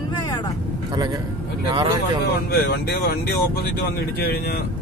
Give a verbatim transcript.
അല്ല വണ്ടി വണ്ടി ഓപ്പോസിറ്റ് വന്ന് ഇടിച്ചു കഴിഞ്ഞാൽ